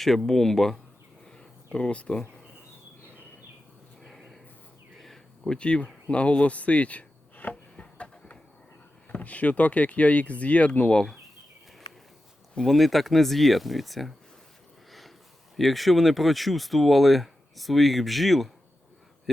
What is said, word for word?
Ще бомба. Просто хотів наголосити, що так як я їх з'єднував, вони так не з'єднуються. Якщо вони прочувствували своїх бджіл,